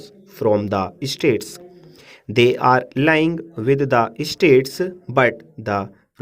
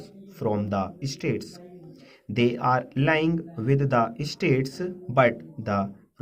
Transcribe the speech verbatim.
from the states. They are lying with the states, but the